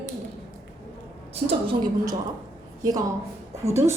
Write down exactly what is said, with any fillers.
진짜 무서운 게 뭔 줄 알아? 얘가 고등수